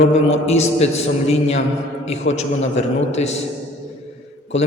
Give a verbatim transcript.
Робимо іспит сумління і хочемо навернутись. Коли